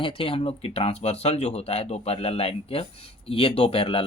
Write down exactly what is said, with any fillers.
थे हम लोग कि ट्रांसवर्सल जो होता है दो पैरेलल लाइन के, ये दो पैरेलल